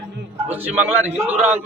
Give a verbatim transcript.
পশ্চিমবাংলার হিন্দুরা